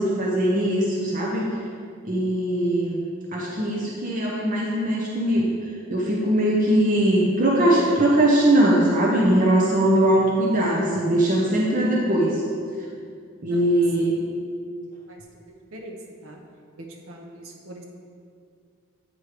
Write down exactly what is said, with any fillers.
de fazer isso, sabe. E acho que isso que é o que mais mexe comigo. Eu fico meio que procras procrastinando, sabe, em relação ao meu autocuidado, assim, deixando sempre pra depois. E Faz toda a diferença, tá. Eu te falo isso por